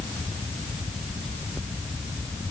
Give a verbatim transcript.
(no speech)